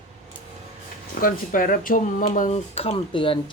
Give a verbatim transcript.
ก่อนสิไปรับชมมาเบิ่งคำเตือน